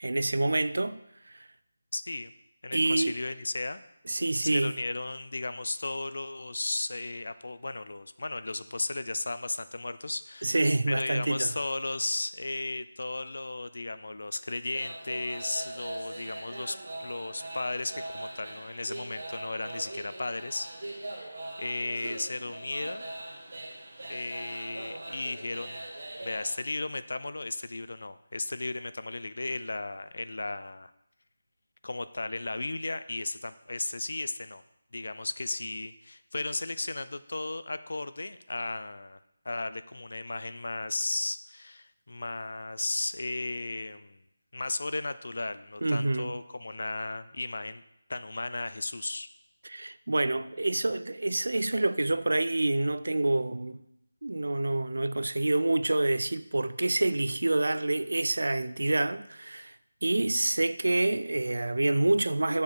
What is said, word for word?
en ese momento. Sí, en el Concilio Y de Nicea sí, se sí, reunieron, digamos, todos los, eh, apo- bueno, los, bueno, los apóstoles ya estaban bastante muertos, sí, pero digamos bastantito. todos los, eh, todos los, digamos, los creyentes, lo, digamos, los, los padres que como tal, no, en ese momento no eran ni siquiera padres, eh, se reunieron eh, y dijeron, vea, este libro metámoslo, este libro no, este libro metámoslo en la, igle- en la, en la como tal en la Biblia y este, tam- este sí, este no. Digamos que sí, fueron seleccionando todo acorde a, a darle como una imagen más, más, eh, más sobrenatural, no Ujú. tanto como una imagen tan humana a Jesús. Bueno, eso, eso, eso es lo que yo por ahí no tengo, no, no, no he conseguido mucho de decir por qué se eligió darle esa entidad. Y sé que eh, habían muchos más